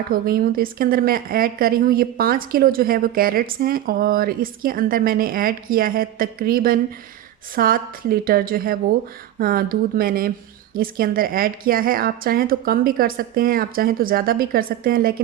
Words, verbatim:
हो गई हूँ। तो इसके अंदर मैं ऐड कर रही हूँ, ये पाँच किलो जो है वो कैरेट्स हैं और इसके अंदर मैंने ऐड किया है तकरीबन सात लीटर जो है वो दूध मैंने इसके अंदर ऐड किया है। आप चाहें तो कम भी कर सकते हैं, आप चाहें तो ज़्यादा भी कर सकते हैं, लेकिन